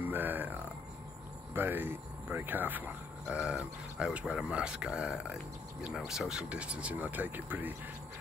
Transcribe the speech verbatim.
I'm uh, very, very careful. Um, I always wear a mask. I, I, you know, social distancing, I take it pretty,